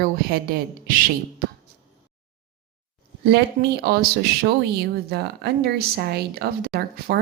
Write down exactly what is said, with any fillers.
arrow-headed shape. Let me also show you the underside of the dark form.